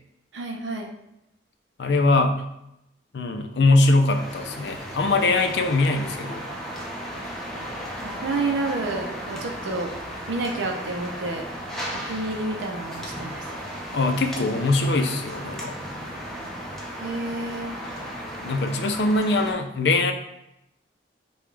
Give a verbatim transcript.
はいはい。あれは、うん、面白かったですね。あんま恋愛系も見ないんですけど。ライラブちょっと見なきゃって思ってお気に入りみたいなのをしてます。あ、結構面白いっすよ。なんか、へえ。なんか自分そんなにあの、恋愛